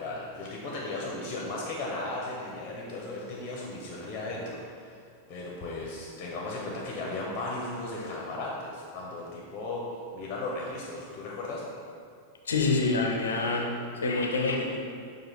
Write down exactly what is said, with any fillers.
El tipo tenía su misión, más que ganarse el dinero y todo eso, él tenía su misión ahí adentro. Pero pues tengamos en cuenta que ya había varios grupos de camarotes. Cuando el tipo mira los registros, ¿tú recuerdas? Sí, sí, sí, ya, ya, según tengo